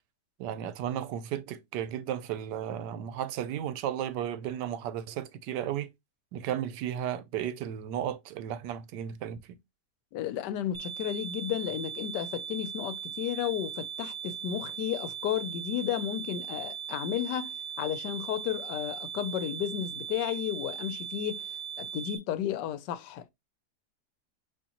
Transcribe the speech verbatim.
يعني أتمنى أكون فدتك جدا في المحادثة دي، وإن شاء الله يبقى بينا محادثات كتيرة قوي نكمل فيها بقية النقط اللي احنا محتاجين نتكلم فيها. لأ، أنا المتشكرة ليك جدًا، لإنك أنت أفدتني في نقط كتيرة، وفتّحت في مخي أفكار جديدة ممكن أ أعملها علشان خاطر أ أكبّر الbusiness بتاعي وأمشي فيه، أبتديه بطريقة صح.